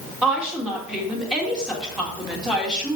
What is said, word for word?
I shall not pay them any such compliment, I assure you.